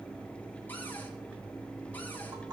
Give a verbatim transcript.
(no speech)